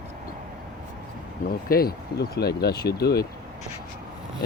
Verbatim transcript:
Okay, looks like that should do it.